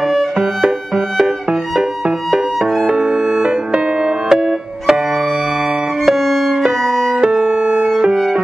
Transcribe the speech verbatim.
(no speech)